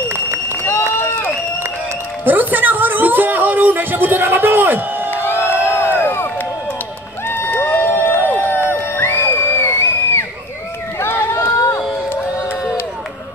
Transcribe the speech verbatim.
Ruce nahoru! Ruce nahoru, než budu dávat dole!